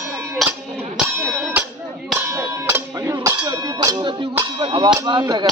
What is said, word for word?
अब